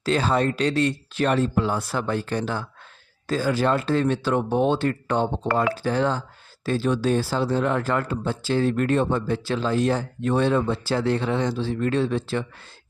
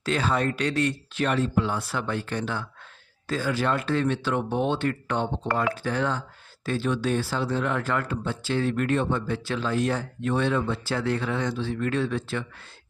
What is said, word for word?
ਤੇ ਹਾਈਟ ਇਹਦੀ ਚਾਲੀ ਪਲੱਸ ਆ ਬਾਈ ਕਹਿੰਦਾ। ਤੇ ਰਿਜ਼ਲਟ ਵੀ ਮਿੱਤਰੋ ਬਹੁਤ ਹੀ ਟੌਪ ਕੁਆਲਿਟੀ ਦਾ ਇਹਦਾ। ਤੇ ਜੋ ਦੇਖ ਸਕਦੇ ਹੋ ਰਿਜ਼ਲਟ ਬੱਚੇ ਦੀ ਵੀਡੀਓ ਆਪਾਂ ਵਿੱਚ ਲਾਈ ਹੈ, ਜੋ ਇਹਦਾ ਬੱਚਾ ਦੇਖ ਰਹੇ ਹੋ ਤੁਸੀਂ ਵੀਡੀਓ ਦੇ ਵਿੱਚ,